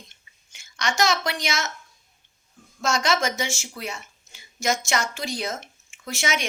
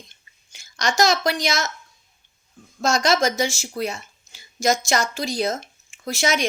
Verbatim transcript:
आता आपण या भागाबद्दल शिकूया, ज्यात चातुर्य, हुशारी